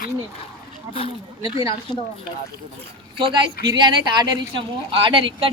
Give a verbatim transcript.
లేకపోతే నడుచుకుంటా. So guys biryani అయితే ఆర్డర్ ఇచ్చినాము. ఆర్డర్ ఇక్కడ